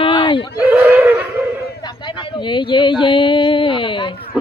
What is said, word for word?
เย่เย่เย่